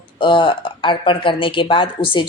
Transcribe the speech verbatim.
अर्पण करने के बाद उसे